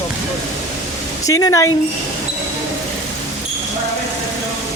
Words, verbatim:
Sino nine?